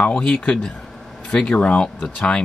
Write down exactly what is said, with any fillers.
how he could figure out the time